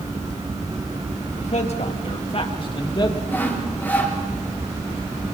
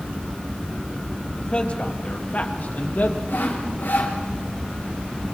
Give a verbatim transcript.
The feds got there fast and deadly.